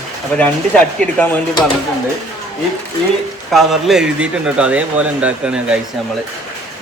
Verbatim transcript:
അപ്പോൾ രണ്ട് ചട്ടി എടുക്കാൻ വേണ്ടി പറഞ്ഞിട്ടുണ്ട്. ഈ ഈ കവറിൽ എഴുതിയിട്ടുണ്ട് കേട്ടോ, അതേപോലെ ഉണ്ടാക്കുകയാണ് ഗൈസ് നമ്മൾ.